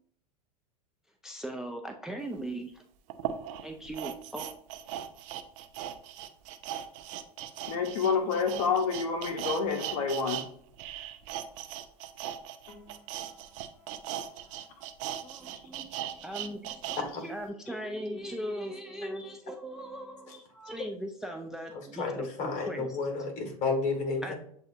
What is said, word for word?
So apparently, thank you. Oh, Nance, you want to play a song or you want me to go ahead and play one? I'm, I'm trying to play the song that I'm trying to find the one. It's by Living in.